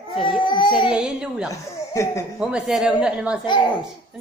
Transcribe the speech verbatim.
مسريه هي الاولى هما سراونا حنا ما نسراوهمش.